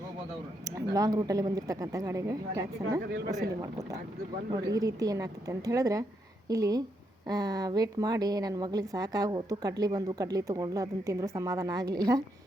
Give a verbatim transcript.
Long ರೂಟಲ್ಲಿ ಬಂದಿರತಕ್ಕಂಥ ಗಾಡಿಗೆ ಟ್ಯಾಕ್ಸನ್ನು ವಸೂಲಿ ಮಾಡ್ಕೊತಾರೆ. ನೋಡಿ ಈ ರೀತಿ ಏನಾಗ್ತೈತೆ ಅಂತ ಹೇಳಿದ್ರೆ ಇಲ್ಲಿ ವೇಟ್ ಮಾಡಿ ನನ್ನ ಮಗಳಿಗೆ ಸಾಕಾಗೋತು, ಕಡ್ಲಿ ಬಂದು ಕಡ್ಲಿ ತೊಗೊಂಡ್ಲು, ಅದನ್ನು ತಿಂದರೂ ಸಮಾಧಾನ ಆಗಲಿಲ್ಲ.